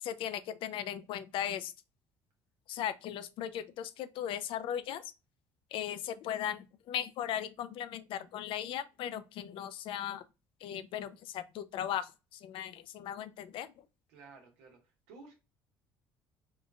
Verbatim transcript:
se tiene que tener en cuenta esto. O sea, que los proyectos que tú desarrollas eh, se puedan mejorar y complementar con la I A, pero que no sea, eh, pero que sea tu trabajo, si me, si me hago entender. Claro, claro. ¿Tú